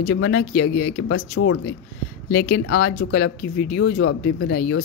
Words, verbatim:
मुझे मना किया गया है कि बस छोड़ दें, लेकिन आज जो कल आपकी वीडियो जो आपने बनाई है